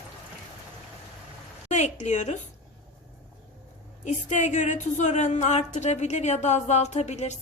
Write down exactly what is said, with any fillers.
ekliyoruz. İsteğe göre tuz oranını arttırabilir ya da azaltabilirsiniz.